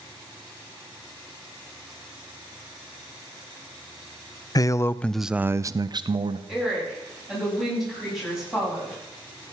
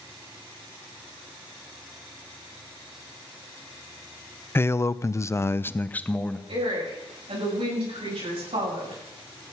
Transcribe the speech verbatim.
Hale opened his eyes next morning. Eric and the winged creatures followed.